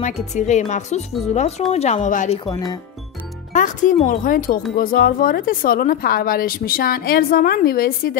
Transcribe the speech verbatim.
کمک تیغه مخصوص فضولات رو جمع آوری کنه. وقتی مرغ‌های تخم‌گذار وارد سالن پرورش میشن، الزاماً میبایستی